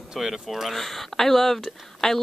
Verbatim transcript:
Toyota four runner. I loved, I